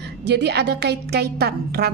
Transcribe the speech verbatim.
Jadi ada kait-kaitan